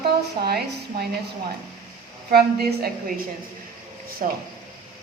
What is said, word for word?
total size minus one from these equations. So